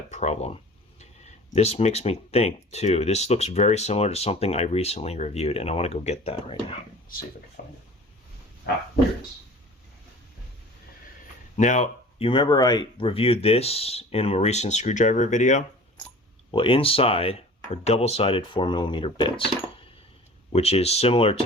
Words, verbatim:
problem. This makes me think too, this looks very similar to something I recently reviewed, and I want to go get that right now. Let's see if I can find it. Ah, here it is. Now, you remember I reviewed this in a recent screwdriver video? Well, inside are double-sided four millimeter bits, which is similar to